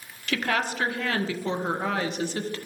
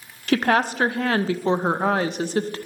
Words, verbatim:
She passed her hand before her eyes as if to